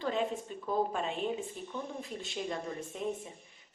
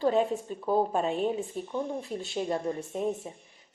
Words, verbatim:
Toref explicou para eles que quando um filho chega à adolescência,